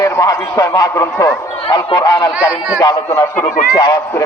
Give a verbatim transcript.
মহাবিশ্বয় মহাগ্রন্থ আল কোরআন আল কারীম থেকে আলোচনা শুরু করছি। আওয়াজ করে